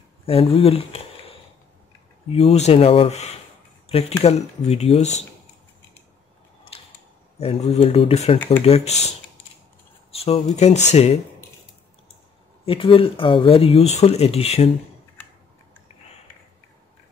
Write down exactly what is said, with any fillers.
and we will use in our practical videos, and we will do different projects. So we can say it will a very useful addition